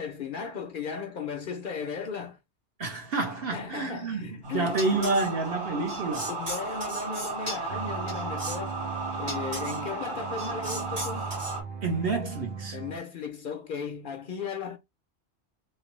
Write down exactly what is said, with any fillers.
el final porque ya me convenciste de verla. Ya te iba a dañar la película. No, no, no, no, no me la dañas, mira, mejor. Eh, ¿En qué plataforma la viste tú? En Netflix. En Netflix, ok. Aquí ya la...